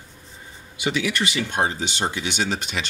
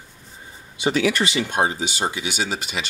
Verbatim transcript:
So the interesting part of this circuit is in the potential